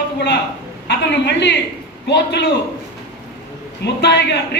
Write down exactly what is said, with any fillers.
కూడా అతను మళ్ళీ కోర్టులు ముద్దాయిగా